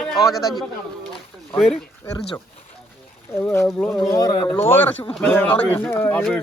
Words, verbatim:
Okay thank you. പേര് എറിജോ.